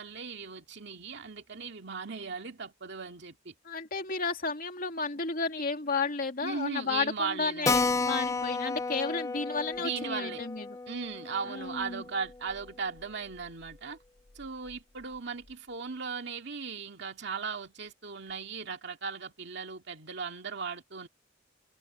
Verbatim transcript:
వల్లే ఇవి వచ్చినియి. అందుకని ఇవి మానేయాలి తప్పదు అని జెప్పి. అంటే మీరు ఆ సమయంలో మందులు గాని ఏం వాడలేదా? హుహు. అలా ఏం వాడకుండానే వాడలేదండి. మారిపోయిన అంటే కేవలం దీని వల్లనే దీని వల్లే. వచ్చినాయయితే మీకు. హ్మ్. అవును. హ్మ్. అదొక అదొకటి అర్థమైందనమాట. సో, ఇప్పుడు మనకి ఫోన్‌లో అనేవి ఇంకా చాలా వచ్చేస్తూ ఉన్నాయి. రకరకాలుగా పిల్లలు, పెద్దలు అందరూ వాడుతూ